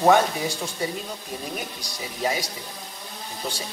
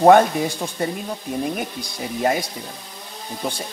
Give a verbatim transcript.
¿cuál de estos términos tienen X? Sería este, ¿verdad? Entonces,